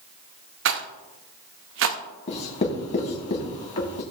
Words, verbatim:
(no speech)